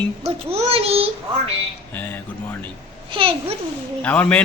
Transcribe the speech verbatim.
Good morning. Morning. Hey, good morning. Hey, good morning. Our main